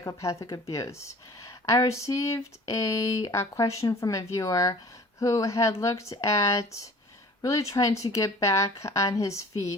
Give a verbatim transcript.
psychopathic abuse. I received a, a question from a viewer who had looked at really trying to get back on his feet